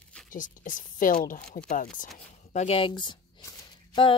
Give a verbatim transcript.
just is filled with bugs. Bug eggs. Bug